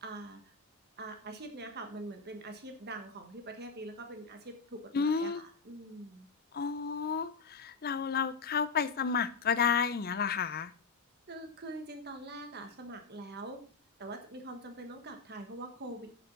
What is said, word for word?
อ่า อ่า อาชีพเนี้ยค่ะ มันเหมือนเป็นอาชีพดังของที่ประเทศนี้ แล้วก็เป็นอาชีพถูกกฎอืหมายอะค่ะ ม อืม อ๋อ เรา เราเข้าไปสมัครก็ได้ อย่างเงี้ยเหรอคะ? คือ คือจริง ๆ ตอนแรกอะสมัครแล้ว แต่ว่ามีความจำเป็นต้องกลับไทย เพราะว่าโควิด